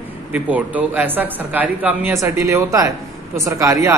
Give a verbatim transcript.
Report. तो ऐसा सरकारी काम में ऐसा डिले होता है तो सरकारी